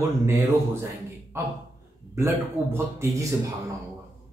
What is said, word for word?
वो नैरो हो जाएंगे। अब ब्लड को बहुत तेजी से भागना होगा।